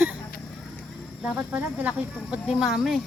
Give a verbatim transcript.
Dapat pala, dala ko yung tungkod ni mami.